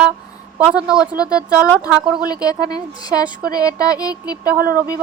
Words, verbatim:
পছন্দ করছিল। তো চলো ঠাকুরগুলিকে এখানে শেষ করে এটা এই ক্লিপটা হলো রবিবার